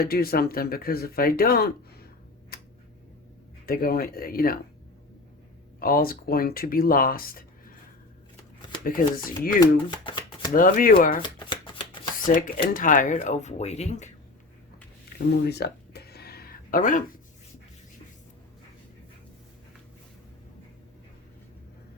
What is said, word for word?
do something, because if I don't, they're going, you know, all's going to be lost, because you, the viewer, sick and tired of waiting. The movie's up around.